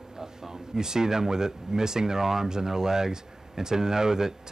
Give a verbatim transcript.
You see them with it missing their arms and their legs, and to know that